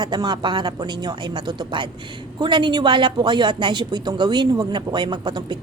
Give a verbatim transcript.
at ang mga pangarap po ninyo ay matutupad. Kung naniniwala po kayo at nais po itong gawin, huwag na po kayo magpatumpik